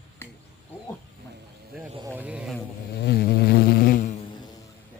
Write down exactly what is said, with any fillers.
โอ้ไม่ได้พอยังไง